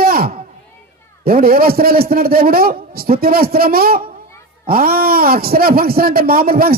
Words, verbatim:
ఏమంటే ఏ వస్త్రాలు ఇస్తున్నాడు దేవుడు? స్తుతి వస్త్రము. ఆ అక్షర ఫంక్షన్ అంటే మామూలు ఫంక్షన్